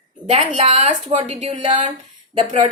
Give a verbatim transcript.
Then last, what did you learn? The product